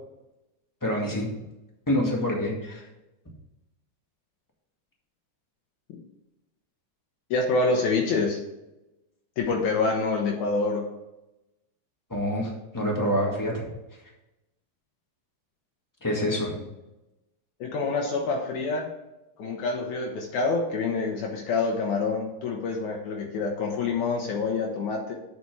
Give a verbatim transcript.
pero a mí sí, no sé por qué. ¿Y has probado los ceviches? Tipo el peruano, el de Ecuador. No, no lo he probado, fíjate. ¿Qué es eso? Es como una sopa fría, como un caldo frío de pescado, que viene, o sea, pescado, camarón, tú lo puedes poner lo que quieras, con full limón, cebolla, tomate.